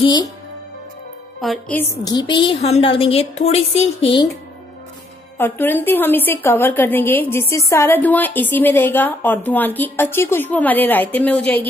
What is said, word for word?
घी, और इस घी पे ही हम डाल देंगे थोड़ी सी हींग और तुरंत ही हम इसे कवर कर देंगे, जिससे सारा धुआं इसी में रहेगा और धुआं की अच्छी खुशबू हमारे रायते में हो जाएगी।